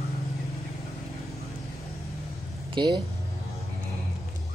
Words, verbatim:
Oke.